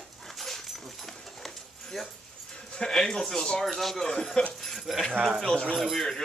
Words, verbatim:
Yep. The angle feels... As far as I'm going. The angle feels really weird.